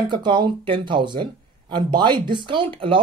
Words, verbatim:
bank account ten thousand and by discount allowed